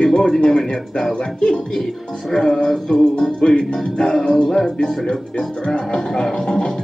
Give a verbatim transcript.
Сегодня мне дала хи-хи, сразу бы дала без слез, без страха.